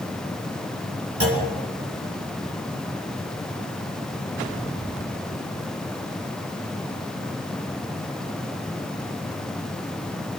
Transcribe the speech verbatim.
(no speech)